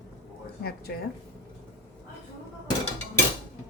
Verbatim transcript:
약주예요?